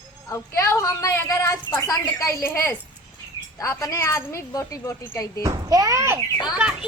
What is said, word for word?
अब क्यों हम अगर आज पसंद कैले है तो अपने आदमी बोटी बोटी कह दे।